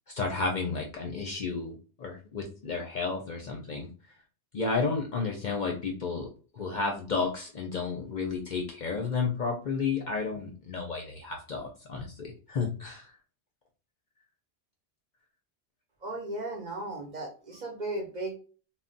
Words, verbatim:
start having like an issue or with their health or something. Yeah, I don't understand why people who have dogs and don't really take care of them properly, I don't know why they have dogs, honestly. Oh yeah, no, that is a very big